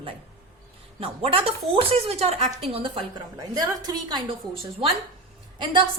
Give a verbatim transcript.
line. Now, what are the forces which are acting on the fulcrum line? There are three kind of forces. One, in the